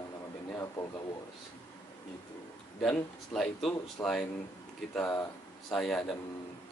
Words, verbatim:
nama bandnya Polka Wars gitu. Dan setelah itu selain kita saya dan